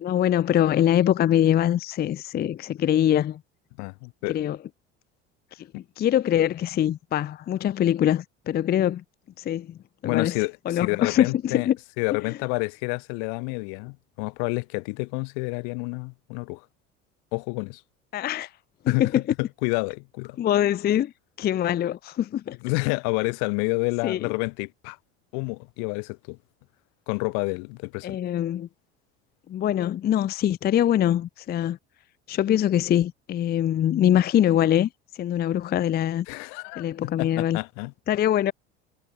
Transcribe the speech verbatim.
No, bueno, pero en la época medieval se, se, se creía, Ah, pe- creo. Qui- Quiero creer que sí, pa, muchas películas, pero creo que sí, me Bueno, si, parece, ¿o si de no? repente, si de repente aparecieras en la Edad Media, lo más probable es que a ti te considerarían una, una bruja. Ojo con eso. Cuidado ahí, cuidado. Vos decís, qué malo. Aparece al medio de la, de Sí. repente y ¡pa! Humo, y apareces tú, con ropa del, del presente. Em, bueno, no, sí, estaría bueno. O sea, yo pienso que sí. Em, me imagino igual, ¿eh? Siendo una bruja de la, de la época medieval. Estaría bueno.